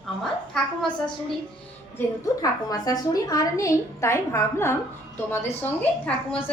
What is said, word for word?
আমার ঠাকুমা শাশুড়ি। যেহেতু ঠাকুমা শাশুড়ি আর নেই, তাই ভাবলাম তোমাদের সঙ্গে ঠাকুমা